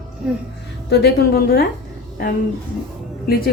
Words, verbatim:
তো দেখুন বন্ধুরা লিচি